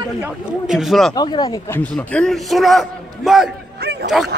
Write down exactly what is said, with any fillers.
김순아. 여기라니까. 김순아. 김순아 말.